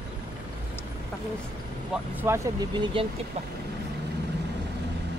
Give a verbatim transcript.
Tapos, dishwasher, di binigyan tip pa.